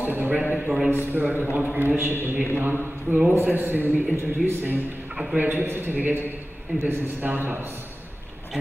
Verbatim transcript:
To the rapid growing spirit of entrepreneurship in Vietnam, we will also soon be introducing a graduate certificate in business startups.